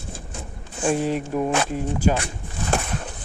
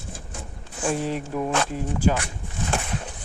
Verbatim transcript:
एक दोन तीन चार